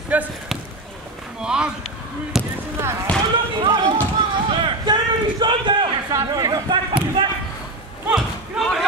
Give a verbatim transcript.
Yes. Come on. Oh, look, he's on. Get him, he's on there. Back, back, back. Come on. Get on.